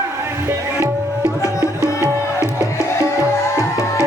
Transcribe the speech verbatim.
(no speech)